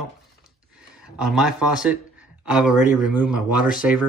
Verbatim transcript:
On my faucet, I've already removed my water saver.